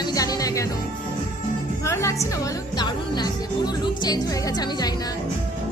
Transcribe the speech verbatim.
আমি জানি না কেন ভালো লাগছে না বলো, দারুণ লাগছে, পুরো লুক চেঞ্জ হয়ে গেছে, আমি জানি না।